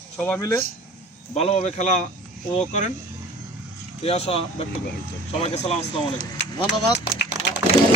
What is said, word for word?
সবাই মিলে ভালোভাবে খেলা উপভোগ করেন এই আশা ব্যক্ত করি। সবাইকে সালাম, আসসালামু আলাইকুম, ধন্যবাদ।